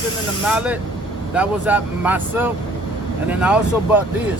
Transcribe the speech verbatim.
in the mallet. That was at myself. And then I also bought this.